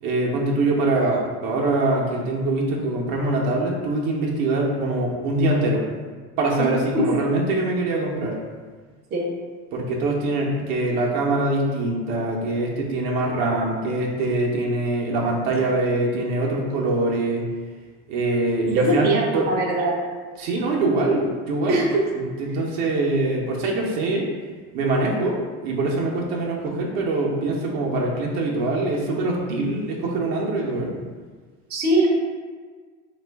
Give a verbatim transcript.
Eh, ponte tuyo para ahora que tengo visto que comprarme una tablet, tuve que investigar como un día entero para saber así como realmente qué me quería comprar. Sí. Porque todos tienen que la cámara distinta, que este tiene más RAM, que este tiene la pantalla eh, tiene otros colores. Eh, y al Qué final, miedo, la to- verdad. sí, no, yo igual, yo igual. Entonces, por si yo sé, me manejo y por eso me cuesta menos escoger, pero pienso como para el cliente habitual es súper hostil escoger un Android, weón. Sí,